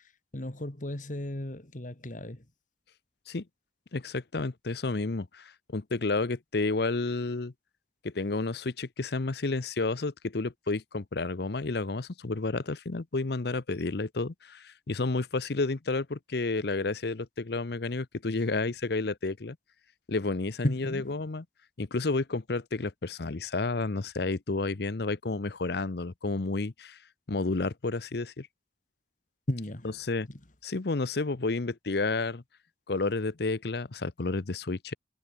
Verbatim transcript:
A lo mejor puede ser la clave. Sí, exactamente eso mismo. Un teclado que esté igual, que tenga unos switches que sean más silenciosos, que tú le podéis comprar goma y las gomas son súper baratas al final, podéis mandar a pedirla y todo. Y son muy fáciles de instalar porque la gracia de los teclados mecánicos es que tú llegáis y sacáis la tecla, le ponís anillo de Ujú. goma, incluso podéis comprar teclas personalizadas, no sé, ahí tú vais viendo, vais como mejorándolo, como muy modular, por así decir. Ya. Entonces, sí, pues no sé, pues podéis investigar colores de tecla, o sea, colores de switch